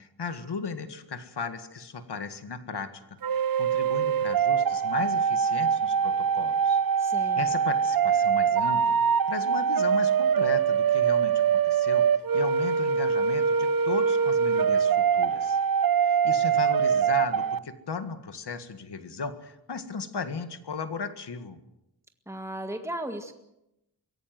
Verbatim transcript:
Ajuda a identificar falhas que só aparecem na prática, contribuindo para ajustes mais eficientes nos protocolos. Sei. Essa participação mais ampla traz uma visão mais completa do que realmente aconteceu e aumenta o engajamento de todos com as melhorias futuras. Isso é valorizado porque torna o processo de revisão mais transparente e colaborativo. Ah, legal isso.